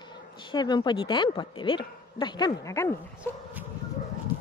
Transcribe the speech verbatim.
Ci serve un po' di tempo a te, vero? Dai, cammina, cammina, su.